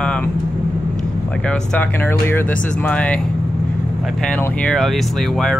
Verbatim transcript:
Um, like I was talking earlier, this is my my panel here. Obviously, wire